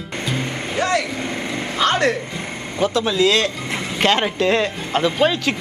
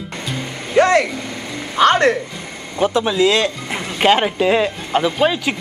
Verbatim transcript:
ஏய் ஆடு கொத்தமல்லி கேரட்டு அதை போய்